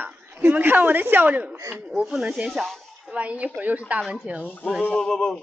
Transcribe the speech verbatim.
你们看我的笑就，我不能先笑，万一一会儿又是大问题了，我不能笑。不不不不。